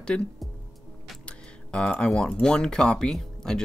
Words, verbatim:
Uh, I want one copy. I just